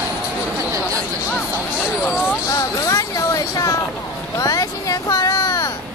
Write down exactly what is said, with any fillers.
呃，拜拜，记得微笑。喂，新年快乐！